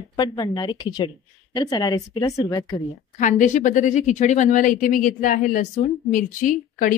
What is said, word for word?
झटपट बनणारी खिचडी. तर चला रेसिपीला सुरुवात करूया. खानदेशी पद्धतीची खिचडी बनवायला इथे मी घेतलं आहे लसूण, मिरची, कढी